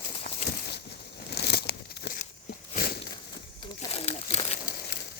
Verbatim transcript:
Sa ay na siya.